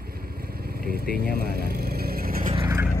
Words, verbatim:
D T nya malah